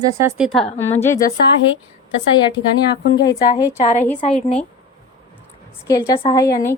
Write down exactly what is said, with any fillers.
जसाच तिथं म्हणजे जसा आहे तसा या ठिकाणी आखून घ्यायचा आहे चारही साईडने स्केलच्या सहाय्याने